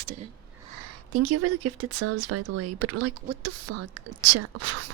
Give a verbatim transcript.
Thank you for the gifted subs, by the way. But like, what the fuck, chat?